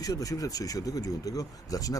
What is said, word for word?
tysiąc osiemset sześćdziesiątego dziewiątego zaczyna